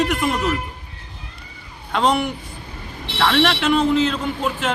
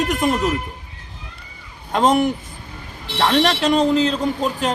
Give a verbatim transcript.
সঙ্গে জড়িত এবং জানি না কেন উনি এরকম করছেন।